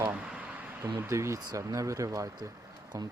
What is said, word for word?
Тому дивіться, не виривайте.